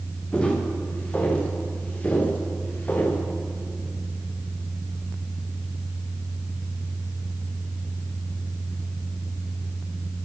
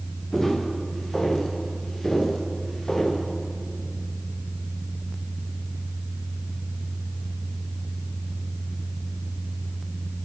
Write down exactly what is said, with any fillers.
(no speech)